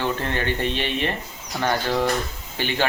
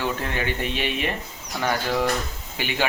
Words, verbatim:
ઉઠીને રેડી થઈ જઈએ અને આજે પેલી ગાડી